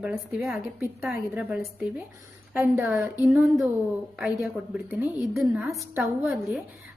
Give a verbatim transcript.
ಬಳಸ್ತೀವಿ, ಹಾಗೆ ಪಿತ್ತ ಆಗಿದ್ರೆ ಬಳಸ್ತೀವಿ. ಆ್ಯಂಡ್ ಇನ್ನೊಂದು ಐಡಿಯಾ ಕೊಟ್ಬಿಡ್ತೀನಿ. ಇದನ್ನು ಸ್ಟೌವಲ್ಲಿ